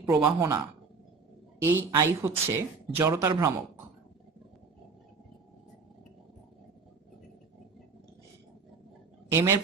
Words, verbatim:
প্রবাহ না, এই আই হচ্ছে জড়তার ভ্রামক। এম এর